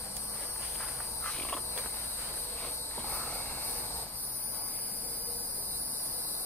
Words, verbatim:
(no speech)